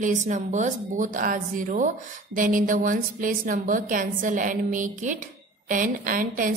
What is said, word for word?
place numbers, both are zero. Then in the ones place number, cancel and make it ten, and tens